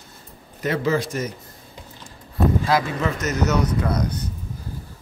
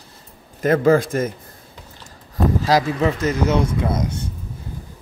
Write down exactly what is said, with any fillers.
their birthday. Happy birthday to those guys.